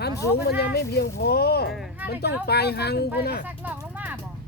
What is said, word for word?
ความสูงมันยังไม่เพียงพอมันต้องปลายหางพุ่นน่ะสักหลอกลงมาบ่